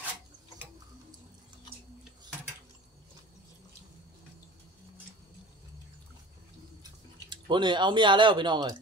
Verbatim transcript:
พวกนี้เอาเมียแล้วพี่น้องเอ้ย